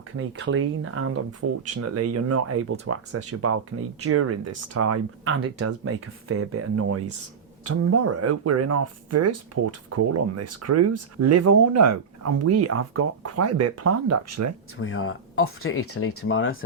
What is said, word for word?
balcony clean, and unfortunately you're not able to access your balcony during this time, and it does make a fair bit of noise. Tomorrow we're in our first port of call on this cruise, Livorno, and we have got quite a bit planned actually. So we are off to Italy tomorrow. So